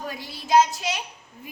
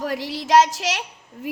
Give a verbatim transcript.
ભરી લીધા છે.